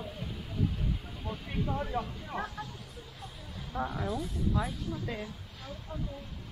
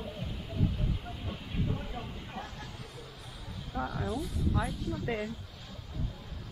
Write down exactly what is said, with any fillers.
あ、あよ、はい、待って。